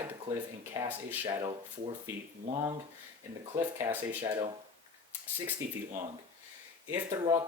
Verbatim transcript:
at the cliff and cast a shadow four feet long, and the cliff casts a shadow sixty feet long. If the rock